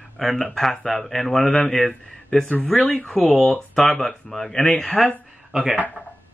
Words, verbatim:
or pass up, and one of them is this really cool Starbucks mug, and it has, okay,